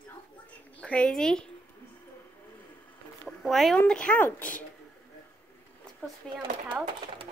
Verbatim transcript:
Crazy? Why are you on the couch? It's supposed to be on the couch?